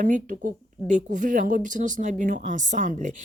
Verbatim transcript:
famille to découvrir yango biso no sona bino ensemble